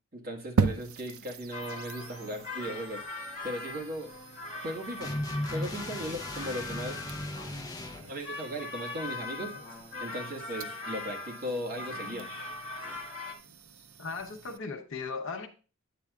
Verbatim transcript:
Entonces por eso es que casi no me gusta jugar videojuegos. Pero sí juego, juego FIFA. Juego FIFA y es lo- como lo que más no me gusta jugar y como es con mis amigos, entonces pues lo practico algo seguido. Ah, eso está divertido. A mí